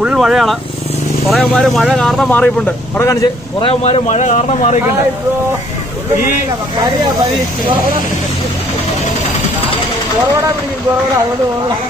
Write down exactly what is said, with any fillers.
Full മഴയാണ്. കുറെ അവന്മാര് മഴ കാരണം മാറിയിട്ടുണ്ട്. അവിടെ കാണിച്ച് കുറെ അവന്മാര് മഴ കാരണം മാറിയിട്ടുണ്ട്. ഈ കൊറോണ പിടിക്കും കൊറോണ അതുകൊണ്ട്